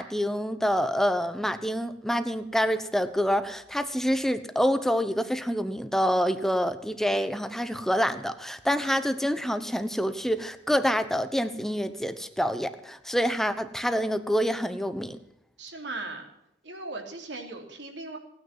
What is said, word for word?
丁的呃，马丁 Martin Garrix 的歌，他其实是欧洲一个非常有名的一个 D J，然后他是荷兰的，但他就经常全球去各大的电子音乐节去表演，所以他他的那个歌也很有名。是吗？因为我之前有听另外